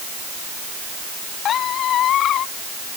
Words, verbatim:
(no speech)